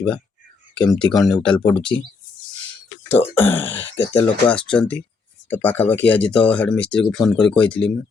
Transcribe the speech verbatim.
देखा केमती कौन न्यूट्राल पड़ुची तो केते लोक आसुचंती तो पाखापाखि आज तो हेड मिस्त्री को फोन करी कही